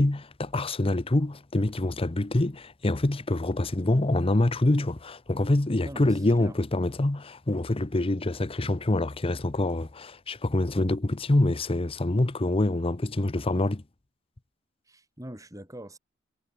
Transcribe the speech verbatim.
t'as Arsenal et tout, des mecs qui vont se la buter, et en fait, qui peuvent repasser devant en un match ou deux, tu vois. Donc en fait, il n'y a Ouais, que bah, la c'est Ligue un où on clair. peut se permettre ça, où en fait le P S G est déjà sacré champion alors qu'il reste encore, euh, je sais pas combien de semaines de compétition, mais c'est, ça montre que ouais, on a un peu cette image de Farmer League. Non, je suis d'accord.